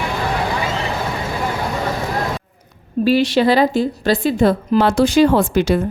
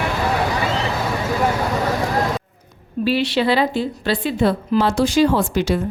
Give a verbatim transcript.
बीड शहरातील प्रसिद्ध मातोश्री हॉस्पिटल